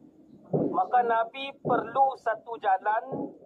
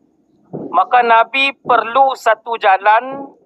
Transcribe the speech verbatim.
Maka Nabi perlu satu jalan